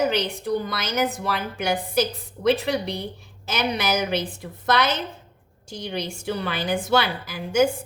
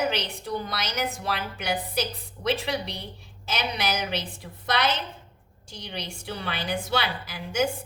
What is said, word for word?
raised to minus one plus six, which will be ml raised to five t raised to minus one, and this